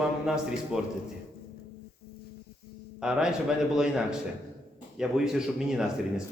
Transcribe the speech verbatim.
вам настрій спортити. А раніше в мене було інакше. Я боюся, щоб мені настрій не спортити.